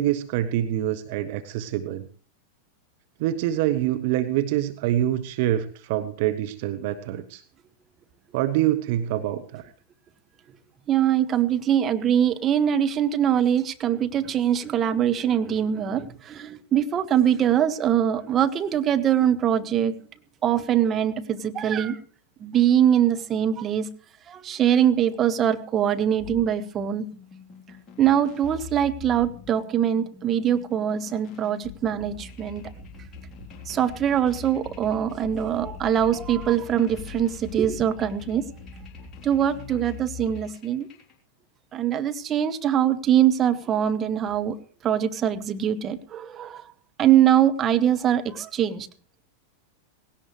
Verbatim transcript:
is continuous and accessible, which is a hu- like which is a huge shift from traditional methods. What do you think about that? Yeah, I completely agree. In addition to knowledge, computer changed collaboration and teamwork. Before computers, uh, working together on project often meant physically being in the same place, sharing papers or coordinating by phone. Now, tools like cloud document, video calls, and project management software also uh, and uh, allows people from different cities or countries to work together seamlessly. And this changed how teams are formed and how projects are executed. And now ideas are exchanged.